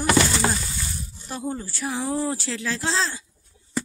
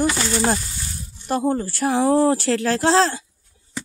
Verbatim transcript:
Sao mà to hô lửa sao chết lại có ha